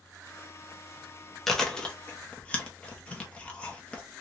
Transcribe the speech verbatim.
(no speech)